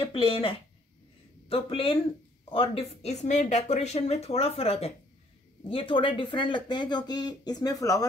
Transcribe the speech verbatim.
plane है तो plane और इसमें डेकोरेशन में थोड़ा फर्क है, ये थोड़े डिफरेंट लगते हैं क्योंकि इसमें फ्लावर